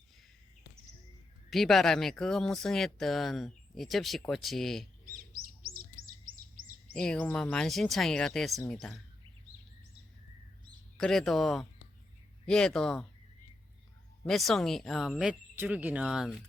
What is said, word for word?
비바람에 그거 무성했던 이 접시꽃이 이거 뭐 만신창이가 됐습니다. 그래도 얘도 몇 송이 어, 몇 줄기는